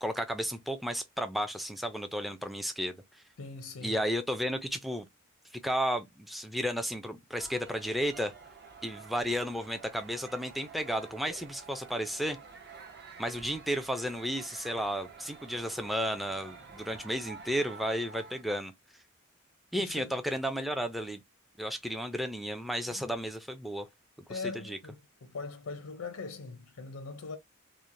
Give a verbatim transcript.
colocar a cabeça um pouco mais pra baixo, assim, sabe? Quando eu tô olhando pra minha esquerda. Sim, E sim. aí eu tô vendo que, tipo, ficar virando assim pro- pra esquerda, pra direita e variando o movimento da cabeça também tem pegado. Por mais simples que possa parecer, mas o dia inteiro fazendo isso, sei lá, cinco dias da semana, durante o mês inteiro, vai, vai pegando. E enfim, eu tava querendo dar uma melhorada ali. Eu acho que queria uma graninha, mas essa da mesa foi boa. Eu gostei É, da dica. pode, pode procurar que é assim, querendo ou não, tu vai.